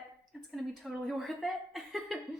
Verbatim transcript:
it's gonna be totally worth it.